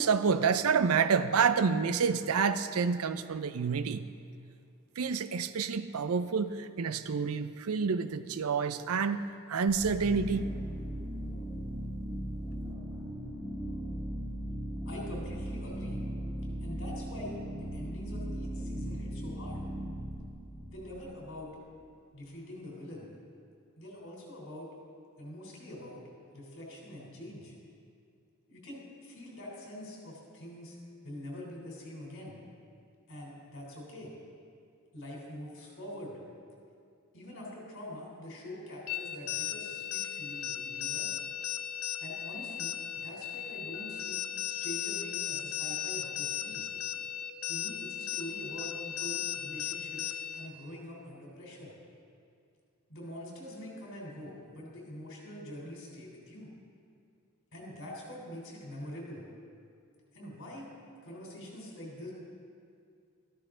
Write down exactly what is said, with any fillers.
support, that's not a matter, but the message that strength comes from the unity feels especially powerful in a story filled with the choice and uncertainty. I completely agree. And that's why the endings of each season hit so hard. They're never about defeating the villain. They're also about, and mostly about, reflection and change. You can feel that sense of things will never be the same again. And that's okay. Life moves forward. Even after trauma, the show captures that bittersweet feeling really well. And honestly, that's why I don't see Stranger Things as a sci fi horror series. To me, it's a story about people, relationships, and growing up under pressure. The monsters may come and go, but the emotional journeys stay with you. And that's what makes it memorable. And why conversations like this